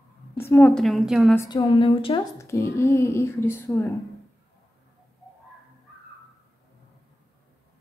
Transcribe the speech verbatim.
Смотрим, где у нас темные участки, и их рисуем.